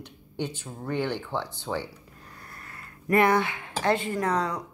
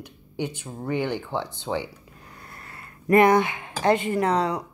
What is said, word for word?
It's really quite sweet. Now, as you know,